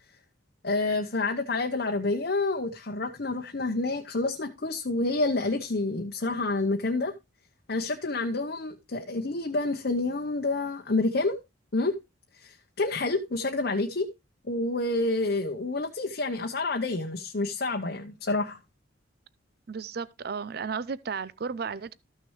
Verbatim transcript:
آه، فعدت عليا بالعربية واتحركنا رحنا هناك خلصنا الكورس، وهي اللي قالت لي بصراحة على المكان ده. أنا شربت من عندهم تقريبا في اليوم ده أمريكانو. مم. كان حلو مش هكدب عليكي و... ولطيف يعني، أسعاره عادية مش مش صعبة يعني بصراحة. بالظبط اه، لا، انا قصدي بتاع الكوربة قعدتكم